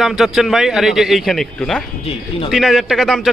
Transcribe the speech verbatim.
দাম চাচ্ছেন ভাই, আর এই যে এইখানে একটু না, তিন হাজার টাকা দাম